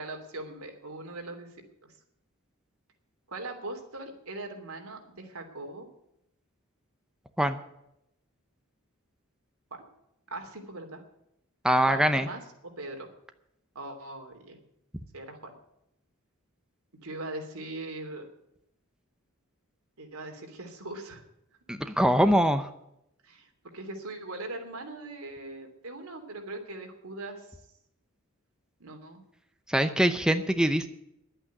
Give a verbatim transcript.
La opción B, uno de los discípulos. ¿Cuál apóstol era hermano de Jacobo? Juan. Juan. Ah, sí, pues verdad. Ah, gané. ¿Tomás o Pedro? Oh, oye, sí, era Juan. Yo iba a decir... Yo iba a decir Jesús. ¿Cómo? Porque Jesús igual era hermano de, de uno, pero creo que de Judas... No, no. ¿Sabes que hay gente que dice,